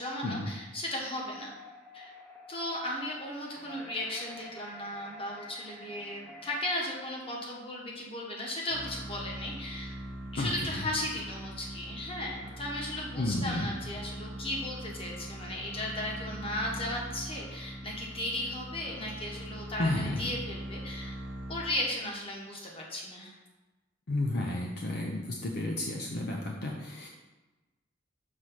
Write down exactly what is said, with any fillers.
জমানো, সেটা হবে না। তো আমি ওর মধ্যে কোনো রিঅ্যাকশন দেখলাম না বা হচ্ছে হলো গিয়ে থাকে না যে কোনো কথা বলবে কি বলবে না সেটাও কিছু বলেনি। শুধু একটু হাসি দিল মুচকি। হ্যাঁ? তো আমি আসলে হুম, বুঝলাম না যে আসলে ও কি বলতে চেয়েছে। মানে এটার দ্বারা কি ও না জানাচ্ছে নাকি দেরি হবে নাকি আসলে ও তাড়াতাড়ি হ্যাঁ। দিয়ে ফেলবে। ওর রিঅ্যাকশন আসলে আমি বুঝতে পারছি না। রাইট, রাইট বুঝতে পেরেছি আসলে ব্যাপারটা।